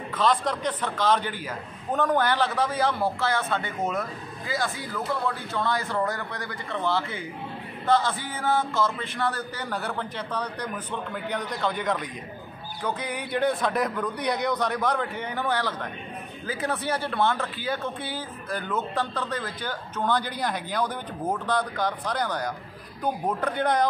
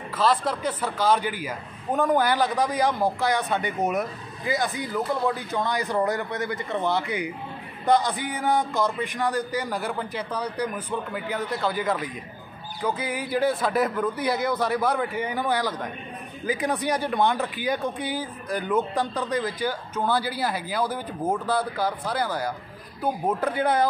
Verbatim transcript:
खास करके सरकार जिहड़ी है उन्होंने ऐ लगता भी आ मौका आ साडे कोल कि असी लोकल बॉडी चोणां इस रौले रप्पे दे विच करवा के तो असी इन्हां कारपोरेशनां दे उत्ते नगर पंचायतां दे उत्ते म्यूनसिपल कमेटियां दे उत्ते कब्जे कर लईए क्योंकि जिहड़े साडे विरोधी है वो सारे बाहर बैठे हैं इन्होंने ऐ लगता है। लेकिन असी अज डिमांड रखी है क्योंकि लोकतंत्र दे विच चोणां जिहड़ियां हैगियां उहदे विच वोट दा अधिकार सारिआं दा आ तो वोटर जिहड़ा आ